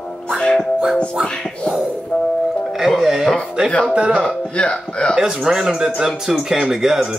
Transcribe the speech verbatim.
Hey, yeah, they, they yeah, fucked that up. Yeah, yeah. It's random that them two came together.